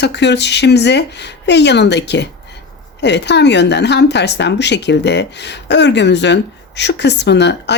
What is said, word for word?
takıyoruz şişimize ve yanındaki, evet, hem yönden hem tersten bu şekilde örgümüzün şu kısmını